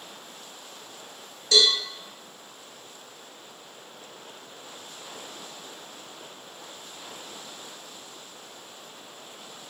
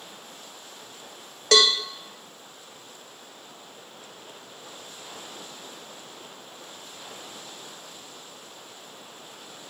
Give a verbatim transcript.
(no speech)